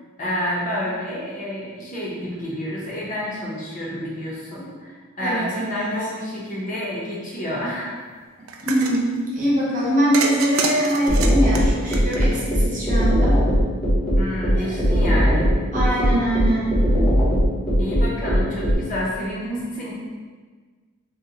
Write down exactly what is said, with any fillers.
Ee, böyle e, şey gidip geliyoruz. Evden çalışıyorum biliyorsun. Ee, Evet, günler yoğun evet. bir şekilde geçiyor. İyi bakalım. Ben de ödevleri hallettim ya çok şükür eksiksiz şu anda. Hmm, geçtin yani. Aynen aynen. İyi bakalım. Çok güzel. Sevindim